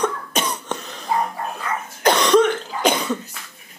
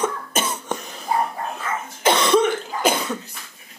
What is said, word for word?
(no speech)